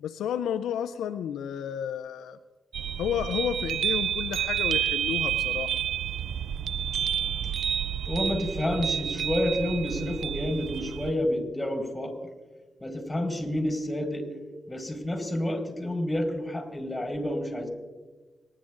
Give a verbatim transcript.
بس هو الموضوع اصلا هو هو في ايديهم كل حاجه ويحلوها بصراحه. هو ما تفهمش، شويه تلاقيهم بيصرفوا جامد وشويه بيدعوا الفقر، ما تفهمش مين الصادق، بس في نفس الوقت تلاقيهم بياكلوا حق اللعيبه ومش عايزين